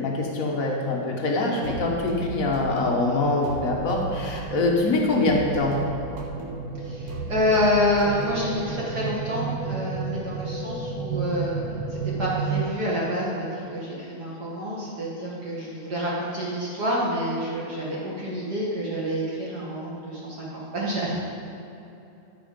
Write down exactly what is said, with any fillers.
Ma question va être un peu très large, mais quand tu écris un un roman ou peu importe, heu, tu mets combien de temps? Heu, moi j'ai mis très, très longtemps, heu, mais dans le sens où, heu, c'était pas prévu à la base, on va dire, que j'écrive un roman. C'est-à-dire que je voulais raconter une histoire, mais je j'avais aucune idée que j'allais écrire un roman de deux cent cinquante pages.